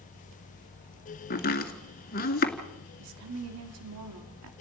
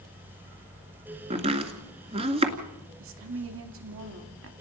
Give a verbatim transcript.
He's coming again tomorrow at